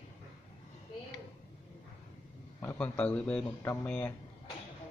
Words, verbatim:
Máy phân từ B B một trăm me